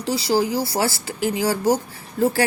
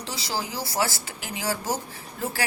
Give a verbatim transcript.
to show you first in your book. Look at